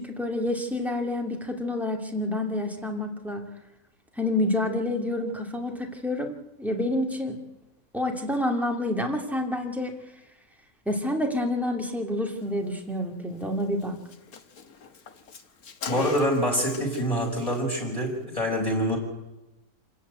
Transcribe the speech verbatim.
Çünkü böyle yaşı ilerleyen bir kadın olarak şimdi ben de yaşlanmakla hani mücadele ediyorum, kafama takıyorum. Ya benim için o açıdan anlamlıydı ama sen bence ya sen de kendinden bir şey bulursun diye düşünüyorum filmde. Ona bir bak. Bu arada ben bahsettiğim filmi hatırladım şimdi. Aynen demin